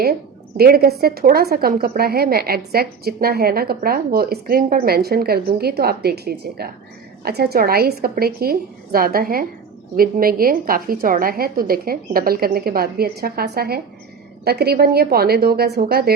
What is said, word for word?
डेढ़ गज से थोड़ा सा कम कपड़ा है, मैं एग्जैक्ट जितना है ना कपड़ा वो स्क्रीन पर मेंशन कर दूंगी तो आप देख लीजिएगा। अच्छा, चौड़ाई इस कपड़े की ज़्यादा है, विद में ये काफ़ी चौड़ा है, तो देखें डबल करने के बाद भी अच्छा खासा है। तकरीबन ये पौने दो गज होगा।